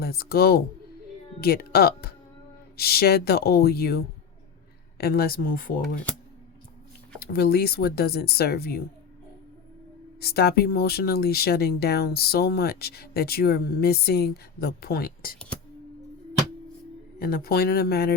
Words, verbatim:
Let's go. Get up. Shed the old you. And let's move forward. Release what doesn't serve you. Stop emotionally shutting down so much that you are missing the point. And the point of the matter